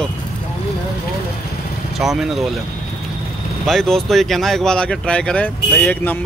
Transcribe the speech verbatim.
Chowmein role है भाई। दोस्तों ये कहना एक बार आके ट्राई करें भाई, एक नंबर।